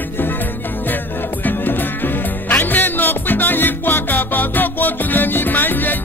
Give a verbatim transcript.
I may not put a hip walk about the